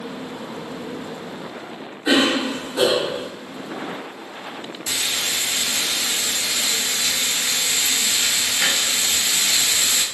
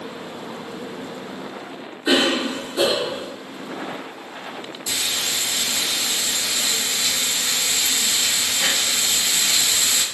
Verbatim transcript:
(no speech)